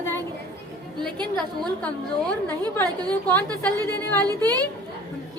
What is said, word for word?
लेकिन रसूल कमजोर नहीं पड़े क्योंकि कौन तसल्ली देने वाली थी?